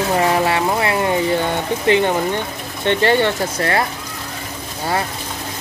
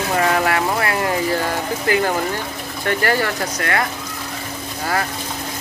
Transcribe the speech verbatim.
Mà làm món ăn thì trước tiên là mình sơ chế cho sạch sẽ. Đó.